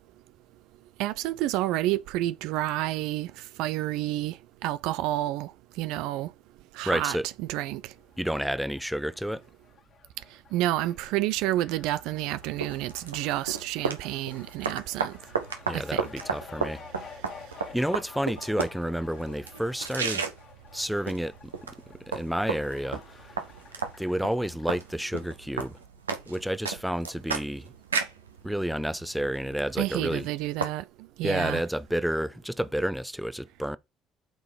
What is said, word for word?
Absinthe is already a pretty dry, fiery alcohol, you know, hot right, so drink. You don't add any sugar to it? No, I'm pretty sure with the Death in the Afternoon, it's just champagne and absinthe. Yeah, that would be tough for me. You know what's funny, too? I can remember when they first started serving it in my area, they would always light the sugar cube, which I just found to be really unnecessary, and it adds like I hate a really... that they do that. Yeah. yeah, it adds a bitter, just a bitterness to it. It's just burnt.